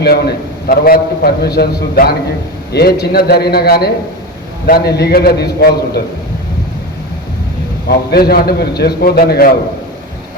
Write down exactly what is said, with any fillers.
లేవనే తర్వాతకి పర్మిషన్స్ దానికి ఏ చిన్న జరిగినా కానీ దాన్ని లీగల్గా తీసుకోవాల్సి ఉంటుంది. మా ఉద్దేశం అంటే మీరు చేసుకోవద్దని కాదు,